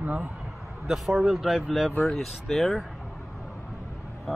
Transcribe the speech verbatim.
No, the four-wheel drive lever is there.